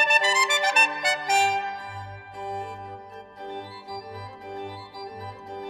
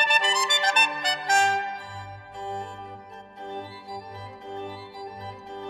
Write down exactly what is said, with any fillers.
(no speech)